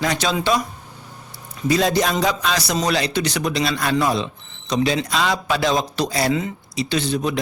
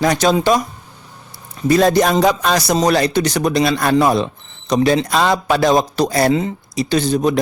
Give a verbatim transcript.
Nah, contoh bila dianggap A semula itu disebut dengan A nol. Kemudian A pada waktu N itu disebut dengan